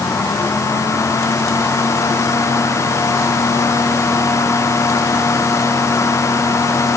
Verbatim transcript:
(no speech)